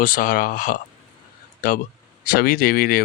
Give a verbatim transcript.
सराहा। तब सभी देवी देवता